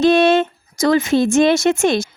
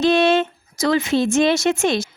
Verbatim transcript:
গিয়ে চুল ভিজিয়ে এসেছিস?